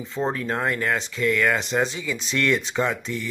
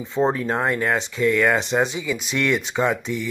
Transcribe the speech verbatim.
forty-nine S K S. As you can see, it's got the